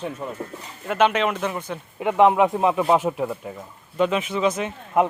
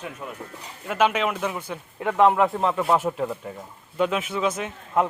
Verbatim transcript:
সরাসরি। এটার দামটা কেমন নির্ধারণ করছেন? এটার দাম রাখছি মাত্র বাষট্টি হাজার টাকা। দরদাম সুযোগ আছে? হালকা